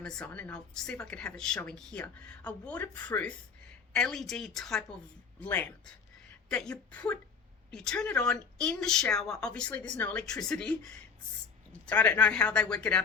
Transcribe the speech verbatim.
Amazon, and I'll see if I could have it showing here, a waterproof L E D type of lamp that you put, you turn it on in the shower. Obviously there's no electricity. It's, I don't know how they work it out.